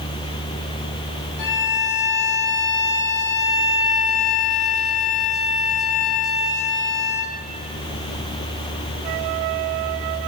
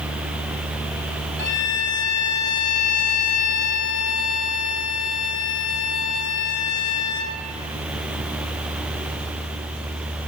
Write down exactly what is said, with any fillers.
(no speech)